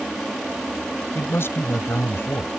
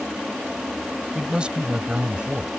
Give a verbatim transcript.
It must be that down the fork.